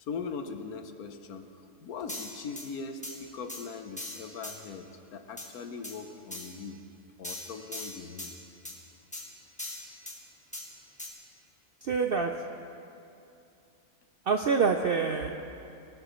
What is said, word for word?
So moving on to the next question. What's the cheesiest pickup line you've ever heard that actually worked on you or someone you knew? Say that I'll say that uh,